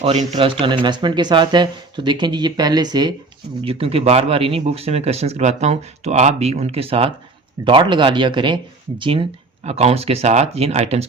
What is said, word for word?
और interest on investment के साथ है। तो देखें जी ये पहले से, क्योंकि बार बार इन्हीं बुक से मैं क्वेश्चंस करवाता हूँ, तो आप भी उनके साथ डॉट लगा लिया करें जिन अकाउंट्स के साथ, जिन आइटम्स